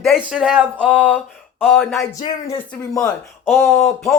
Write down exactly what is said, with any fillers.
They should have uh, uh, Nigerian History Month or